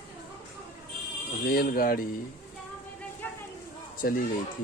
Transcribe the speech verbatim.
रेलगाड़ी चली गई थी।